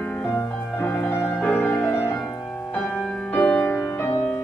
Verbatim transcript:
(no speech)